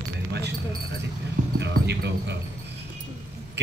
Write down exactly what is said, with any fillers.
very much, Raji. Uh, you know, uh,